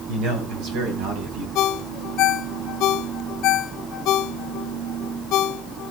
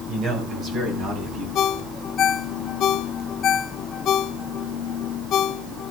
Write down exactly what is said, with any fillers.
You know, it was very naughty of you.